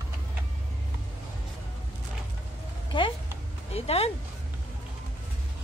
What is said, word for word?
Okay, are you done?